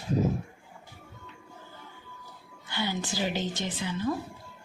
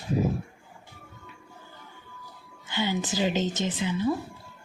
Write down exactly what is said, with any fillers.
Hands ready చేశాను.